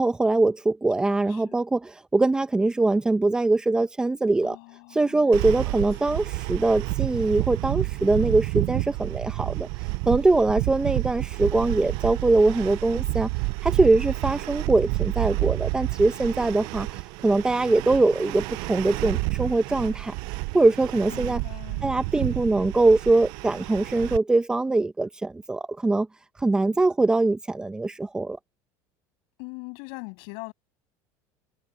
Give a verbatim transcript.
后后来我出国呀，然后包括我跟他肯定是完全不在一个社交圈子里了。所以说我觉得可能当时的记忆或者当时的那个时间是很美好的，可能对我来说那一段时光也教会了我很多东西啊，它确实是发生过也存在过的。但其实现在的话，可能大家也都有了一个不同的这种生活状态，或者说可能现在大家并不能够说感同身受对方的一个选择，可能很难再回到以前的那个时候了。嗯，就像你提到的